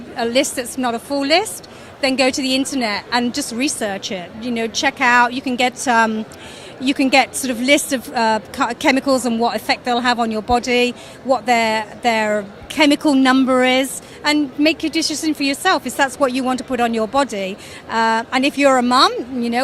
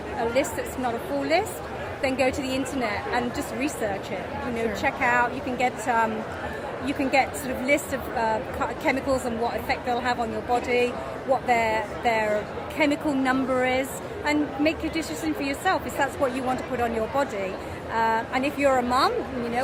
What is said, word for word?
a list that's not a full list, then go to the internet and just research it. You know, check out. You can get um, you can get sort of lists of uh, chemicals and what effect they'll have on your body, what their their chemical number is, and make your decision for yourself if that's what you want to put on your body. Uh, and if you're a mum, you know.